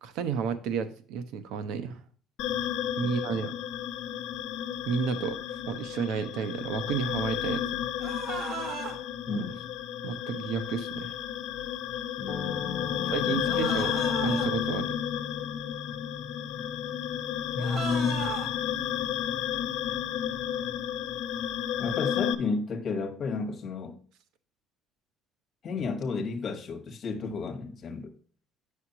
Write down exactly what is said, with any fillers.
型にはまってるやつ、やつに変わんないや。ミイラじゃん。みんなと一緒になりたいみたいな枠にはまりたいやつ。うん。全く逆ですね。最近インスピレーションを感じたことはある。やっぱりさっき言ったけど、やっぱりなんかその、変に頭で理解しようとしてるとこがね、全部。